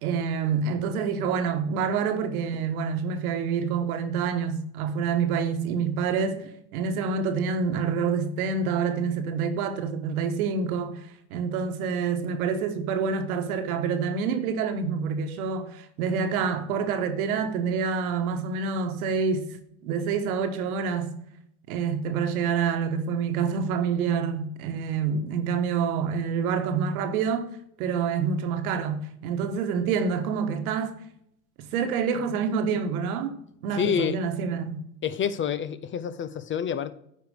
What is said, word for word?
Eh, entonces dije, bueno, bárbaro porque, bueno, yo me fui a vivir con cuarenta años afuera de mi país y mis padres en ese momento tenían alrededor de setenta, ahora tienen setenta y cuatro, setenta y cinco. Entonces me parece súper bueno estar cerca, pero también implica lo mismo porque yo desde acá por carretera tendría más o menos seis, de seis a ocho horas este, para llegar a lo que fue mi casa familiar. Eh, en cambio, el barco es más rápido, pero es mucho más caro. Entonces entiendo, es como que estás cerca y lejos al mismo tiempo, ¿no? Una sensación Sí, así me da. es eso, es, es esa sensación y aparte